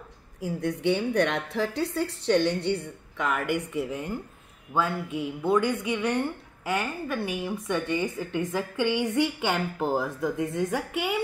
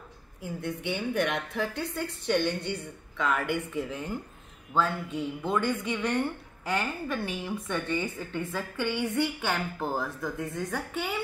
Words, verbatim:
In this game, there are thirty-six challenges. Card is given, one game board is given, and the name suggests it is a Crazy Campers. So this is a camp